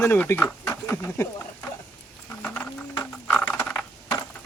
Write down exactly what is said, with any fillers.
വെട്ടിക്കും.